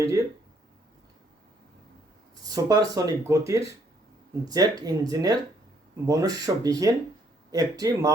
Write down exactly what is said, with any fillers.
supersonic গতির jet ইঞ্জিনের মনুষ্যবিহীন একটি